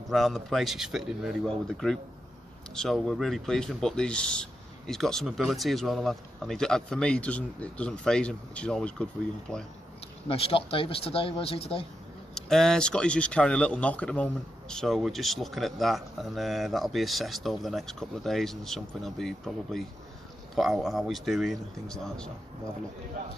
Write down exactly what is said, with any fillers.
around the place. He's fitted in really well with the group, so we're really pleased with him. But he's he's got some ability as well, the lad. And he, for me, it doesn't it doesn't faze him, which is always good for a young player. No Scott Davis today. Where is he today? Uh, Scotty's just carrying a little knock at the moment, so we're just looking at that, and uh, that'll be assessed over the next couple of days, and something will be probably put out how he's doing and things like that. So we'll have a look.